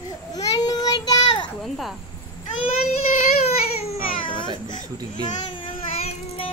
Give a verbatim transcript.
Bu entah. Syuting